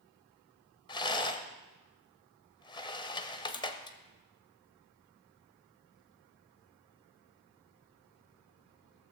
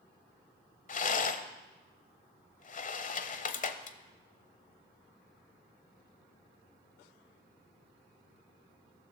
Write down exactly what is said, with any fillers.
(no speech)